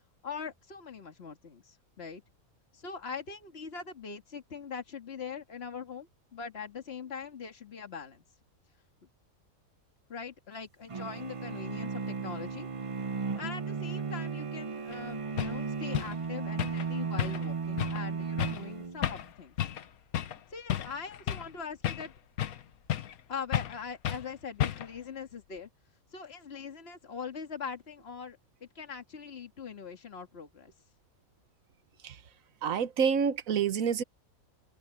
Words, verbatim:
or so many much more things, right? So I think these are the basic thing that should be there in our home, but at the same time there should be a balance, right? Like enjoying the convenience of technology, and at the same time you can uh, you know stay active and healthy while walking and you know doing some of the things. So yes, I also want to ask you that, uh, well, I, as I said, if laziness is there, so is laziness always a bad thing, or it can actually lead to innovation or progress? I think laziness